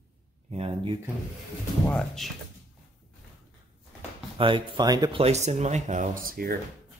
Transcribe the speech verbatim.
and you can watch. I find a place in my house here